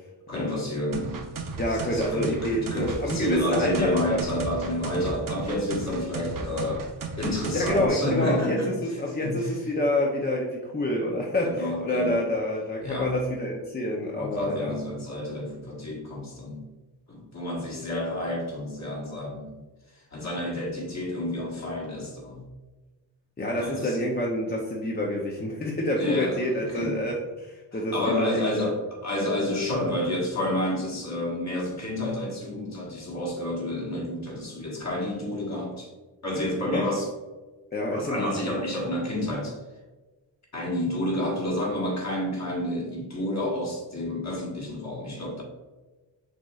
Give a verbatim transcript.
Könnte passieren. Ja, könnte auch wirklich passieren. Passiert in einem Thema jetzt halt ab dem Alter. Ab jetzt wird es dann vielleicht äh, interessant. Ja, genau. genau. Ab, jetzt ist es, ab jetzt ist es wieder, wieder irgendwie cool, oder? Ja. Oder da, da, da kann ja. man das wieder erzählen. Aber gerade wenn du so in Zeit der Pubertät kommst, dann, wo man sich sehr reibt und sehr an, seinem, an seiner Identität irgendwie am Fallen ist. Dann. Ja, das, das ist dann irgendwann Justin Bieber gewichen mit der Pubertät. Ja. Also, äh, das ist aber also, also, also, also schon, weil du jetzt vorhin meintest, äh, mehr so Kindheit als Jugend, hatte ich so rausgehört, oder in der Jugend hättest du jetzt keine Idole gehabt. Also jetzt bei mir was, ja, was anderes. Ich habe ich hab in der Kindheit eine Idole gehabt, oder sagen wir mal kein, keine Idole aus dem öffentlichen Raum. Ich glaube,